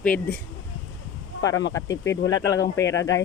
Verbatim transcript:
Tipid. Para makatipid. Wala talagang pera guys.